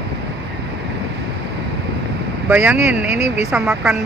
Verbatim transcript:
Bayangin, ini bisa makan